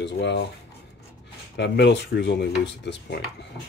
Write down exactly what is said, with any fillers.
as well. That middle screw is only loose at this point.